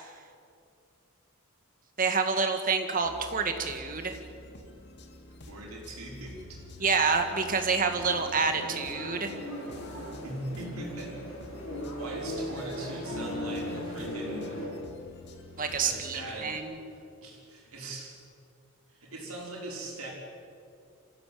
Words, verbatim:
They have a little thing called Tortitude. Tortitude? Yeah, because they have a little attitude. Why does Tortitude sound like a freaking... Like a speed thing? It's... It sounds like a stat...